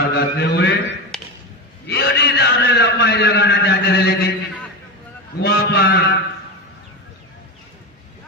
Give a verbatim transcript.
करते हुए यूनी सामने लंबाई लगाना चाहते थे, लेकिन वहां पर